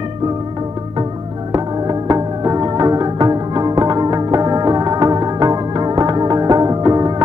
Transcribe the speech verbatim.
(no speech)